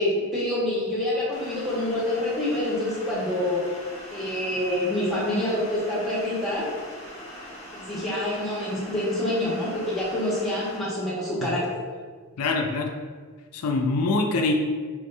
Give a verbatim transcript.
Eh, te digo, mi, yo ya había convivido con un golden retriever, entonces cuando eh, mi familia adoptó esta perrita, dije, ay, no, me ensueño, ¿no? Porque ya conocía más o menos su carácter. Claro, claro. Son muy cariñosos.